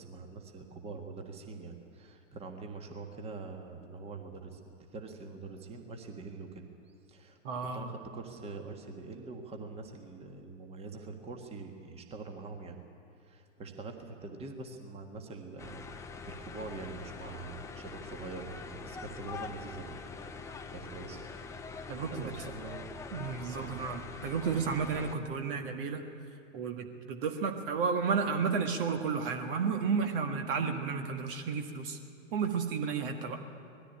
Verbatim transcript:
مع الناس الكبار مدرسين يعني، كانوا عاملين مشروع كده اللي هو المدرس تدرس للمدرسين اي سي دي ال وكده. كنت انا اه. خدت كورس اي سي دي ال، وخدوا الناس المميزه في الكورس ي- يشتغلوا معاهم يعني. فاشتغلت في التدريس بس مع الناس ال- الكبار يعني، مش مع شباب صغير، بس كانت تجربه لذيذه، كانت كويسه. تجربة يلا ان التدريس. شاء الله. مم، بالظبط فعلا تجربة التدريس عامة يعني كنت بقول إنها جميلة وبتضيف لك. فهو عامة عامة الشغل كله حلو. المهم المهم إحنا لما بنتعلم ونعمل كام ده مش عشان نجيب فلوس، المهم الفلوس تيجي من أي حتة بقى.